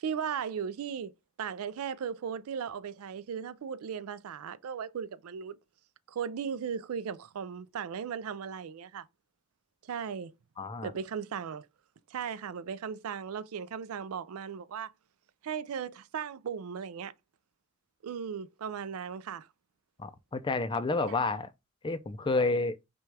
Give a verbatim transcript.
พี่ว่าอยู่ที่ต่างกันแค่ purpose ที่เราเอาไปใช้คือถ้าพูดเรียนภาษาก็ไว้คุยกับมนุษย์โคดดิ้งคือคุยกับคอมสั่งให้มันทำอะไรอย่างเงี้ยค่ะใช่เหมือนเป็นคำสั่งใช่ค่ะเหมือนเป็นคำสั่งเราเขียนคำสั่งบอกมันบอกว่าให้เธอสร้างปุ่มอะไรเงี้ยอืมประมาณนั้นค่ะอ๋อเข้าใจเลยครับ แล้วแบบว่า เอ๊ะผมเคย